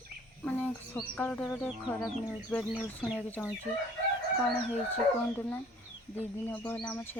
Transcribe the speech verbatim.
ମାନେ ସକାଳୁଟା ଗୋଟେ ଖରାପ ନ୍ୟୁଜ୍ ବ୍ୟାଡ୍ ନ୍ୟୁଜ୍ ଶୁଣିବାକୁ ଚାହୁଁଛି। କ'ଣ ହେଇଛି କୁହନ୍ତୁ ନା। ଦୁଇ ଦିନ ହେବ ହେଲା ଆମ